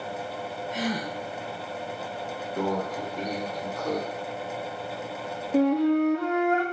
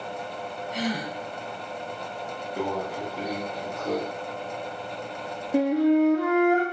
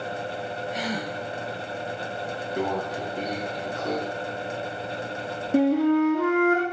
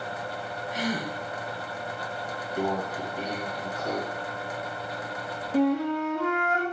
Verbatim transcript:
Door opening and closing.